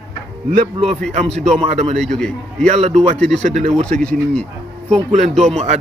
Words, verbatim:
lépp loo fi am si doomu aadama lay jógee yàlla du wàcce di séddale wërsëgi si nit ñi fonku leen doomu aadama